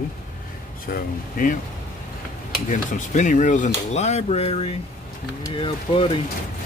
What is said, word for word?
So, yeah. Getting some spinning reels in the library. Yeah, buddy.